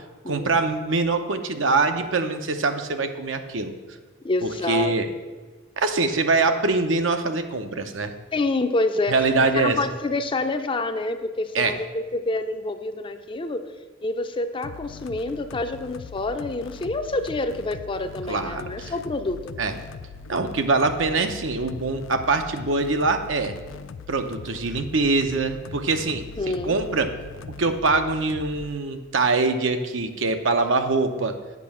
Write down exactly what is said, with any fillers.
comprar menor quantidade, pelo menos você sabe que você vai comer aquilo. Exato. Porque, assim, você vai aprendendo a fazer compras, né? Sim, pois é. A realidade é essa. Não pode se deixar levar, né? Porque se é. você estiver envolvido naquilo e você tá consumindo, tá jogando fora, e no fim é o seu dinheiro que vai fora também, claro. né? Não é só o produto. É. Não, o que vale a pena é, sim, o bom, a parte boa de lá é produtos de limpeza, porque, assim, sim. você compra o que eu pago em um Tide aqui, que é para lavar roupa,